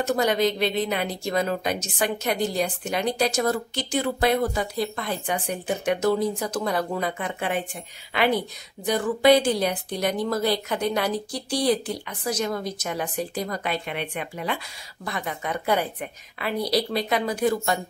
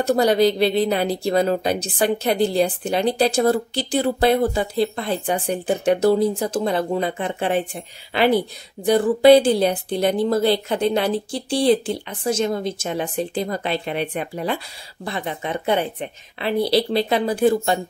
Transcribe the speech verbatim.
तुम्हाला वेगवेगळी नाणी किंवा नोटांची संख्या दिली असतील आणि त्याच्यावर किती रुपये होतात हे पाहायचं असेल तर त्या दोन्हींचा तुम्हाला गुणाकार करायचा आहे। आणि जर रुपये दिले असतील आणि मग एखादे नाणी किती येतील असं जेव्हा विचारलं असेल तेव्हा काय करायचंय, आपल्याला भागाकार करायचा आहे आणि एकमेकांमध्ये रूपांतर